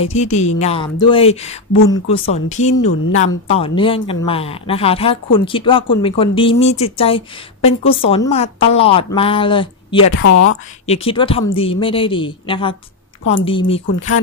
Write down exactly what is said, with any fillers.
ที่ดีงามด้วยบุญกุศลที่หนุนนำต่อเนื่องกันมานะคะถ้าคุณคิดว่าคุณเป็นคนดีมีจิตใจเป็นกุศลมาตลอดมาเลยอย่าท้ออย่าคิดว่าทำดีไม่ได้ดีนะคะความดีมีคุณค่า